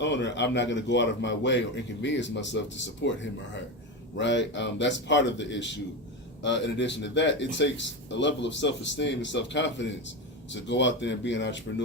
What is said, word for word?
owner, I'm not going to go out of my way or inconvenience myself to support him or her, right? Um, that's part of the issue. Uh, in addition to that, it takes a level of self-esteem and self-confidence to go out there and be an entrepreneur.